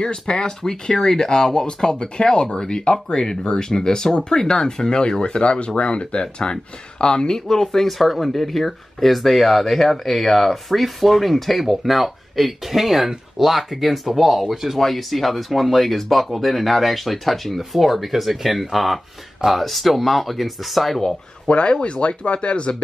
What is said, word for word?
Years past, we carried uh, what was called the Caliber, the upgraded version of this, so we're pretty darn familiar with it. I was around at that time. Um, neat little things Heartland did here is they uh, they have a uh, free-floating table. Now, it can lock against the wall, which is why you see how this one leg is buckled in and not actually touching the floor, because it can uh, uh, still mount against the sidewall. What I always liked about that is a